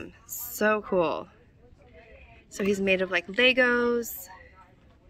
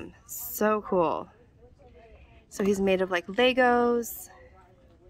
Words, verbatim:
So cool. So he's made of like Legos.